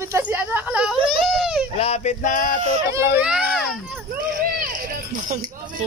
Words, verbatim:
Lapit na si anak, Chloe! Lapit na! Tutok, Chloe na yan!